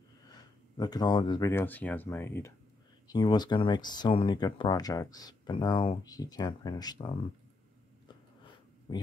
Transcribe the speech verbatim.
Look at all of the videos he has made. He was going to make so many good projects, but now he can't finish them.